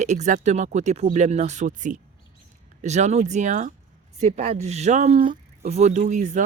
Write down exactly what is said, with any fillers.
exactement côté problème nan sorti. Jean nous dit, c'est pas de jambes vaudourisant